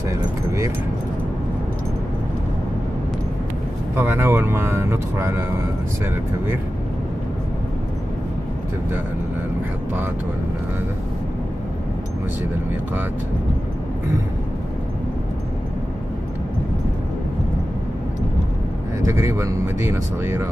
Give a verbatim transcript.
السيل الكبير. طبعا أول ما ندخل على السيل الكبير تبدأ المحطات والهذا مسجد الميقات. يعني تقريبا مدينة صغيرة.